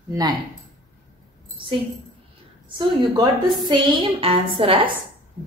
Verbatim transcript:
nine. See, so you got the same answer as